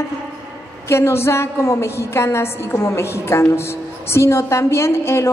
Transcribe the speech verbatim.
que nos da como mexicanas y como mexicanos, sino también el